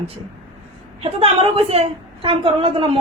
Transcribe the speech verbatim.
সেটা তো আমারও কইছে কাম করো না তো না